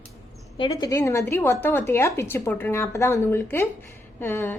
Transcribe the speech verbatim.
எடுத்துகிட்டு இந்த மாதிரி ஒத்த ஒத்தையாக பிச்சு போட்டுருங்க. அப்போ தான் வந்து உங்களுக்கு